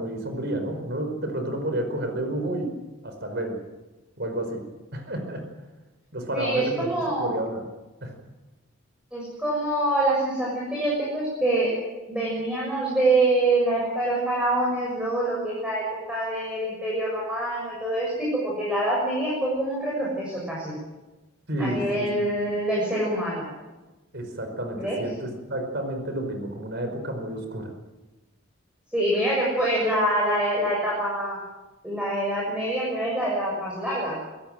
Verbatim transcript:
muy sombría, ¿no? Uno de pronto no podría coger de lujo y hasta luego, o algo así. Los Sí, faraones es entonces se podría como, hablar. es como la sensación que yo tengo es que veníamos de la época de los faraones, luego lo que es la época del Imperio Romano y todo esto, y como que la Edad Media fue como un retroceso casi a Sí, sí, sí. nivel del ser humano, Exactamente, siento ¿crees? exactamente lo mismo, como una época muy oscura. Sí, mira que fue la, la, la etapa, la Edad Media, que es la edad más larga.